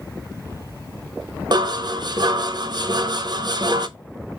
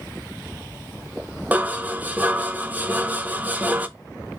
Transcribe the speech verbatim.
(no speech)